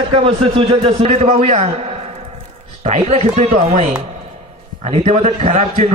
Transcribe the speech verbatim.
का मस्त सुजनच्या सुनीत पाहूया स्ट्राईकला खेळतोय तो अमय आणि ते मात्र खराब चेंडू